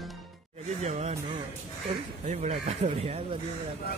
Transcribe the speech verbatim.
Aja jawab no. Ayo berapa lihat tadi berapa.